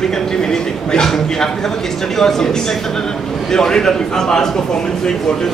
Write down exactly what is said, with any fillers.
We can claim anything. Right? Yeah. You have to have a case study or something yes. like that. They already done. Our past performance, like what is